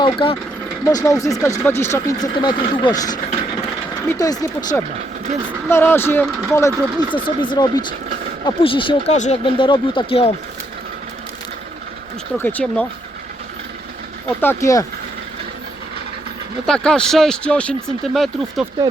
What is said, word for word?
pałka można uzyskać dwadzieścia pięć centymetrów długości. Mi to jest niepotrzebne, więc na razie wolę drobnicę sobie zrobić, a później się okaże, jak będę robił takie, o, już trochę ciemno, o takie, no taka sześć osiem centymetrów, to wtedy